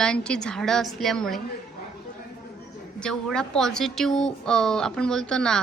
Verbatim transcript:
फुलांची झाडं असल्यामुळे जेवढा पॉझिटिव्ह आपण बोलतो ना